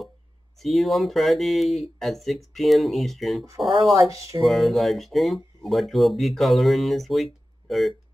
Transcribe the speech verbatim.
see you on Friday at six p m Eastern. For our live stream. For our live stream. What will be coloring this week? Or